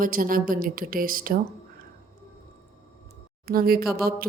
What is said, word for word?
ತುಂಬ ಚೆನ್ನಾಗಿ ಬಂದಿತ್ತು ಟೇಸ್ಟು. ನನಗೆ ಕಬಾಬ್